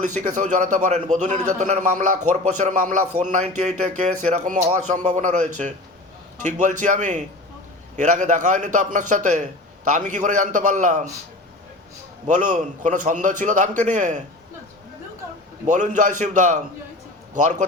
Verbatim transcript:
পুলিশি কেসেও জড়াতে পারেন। বধূ নির্যাতনের মামলা, খোরপোশের মামলা, ফোর নাইনটি এইটে কেস এরকমও হওয়ার সম্ভাবনা রয়েছে। ঠিক বলছি আমি? এর আগে দেখা হয়নি তো আপনার সাথে, তা আমি কি করে জানতে পারলাম? বলুন, কোনো সন্দেহ ছিল ধামকে নিয়ে? বলুন জয় শিবধাম। ঘর